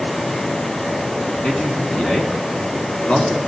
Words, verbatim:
eighteen fifty-eight, lost